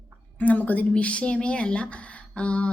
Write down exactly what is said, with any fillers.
നമുക്കതൊരു വിഷയമേ അല്ല.